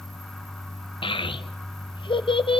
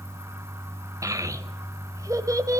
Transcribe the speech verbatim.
Hehehe